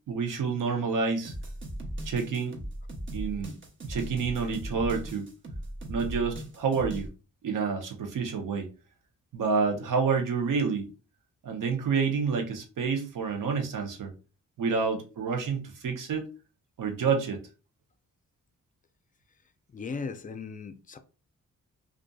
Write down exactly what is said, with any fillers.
We should normalize checking in checking in on each other too, not just how are you in a superficial way, but how are you really, and then creating like a space for an honest answer without rushing to fix it or judge it. Yes, and so